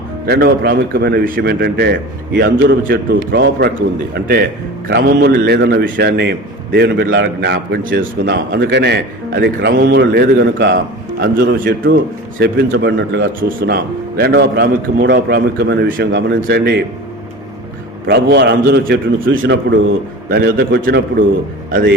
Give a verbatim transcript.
రెండవ ప్రాముఖ్యమైన విషయం ఏంటంటే ఈ అంజూరపు చెట్టు త్రోవ ప్రక్క ఉంది, అంటే క్రమములు లేదన్న విషయాన్ని దేవుని బిడ్డలారా జ్ఞాపకం చేసుకుందాం. అందుకనే అది క్రమములు లేదు కనుక అంజూరపు చెట్టు శపించబడినట్లుగా చూస్తున్నాం. రెండవ ప్రాముఖ్య మూడవ ప్రాముఖ్యమైన విషయం గమనించండి. ప్రభు అంజూరపు చెట్టును చూసినప్పుడు దాని వద్దకు వచ్చినప్పుడు అది